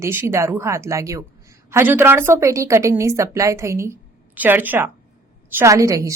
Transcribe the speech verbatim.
દેશી દારૂ હાથ લાગ્યો. હજુ ત્રણસો પેટી કટિંગની સપ્લાય થઈની ચર્ચા ચાલી રહી છે.